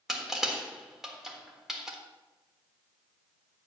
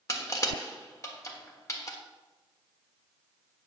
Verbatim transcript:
(no speech)